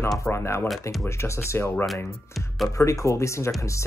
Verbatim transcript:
an offer on that one. I think it was just a sale running, but pretty cool. These things are considered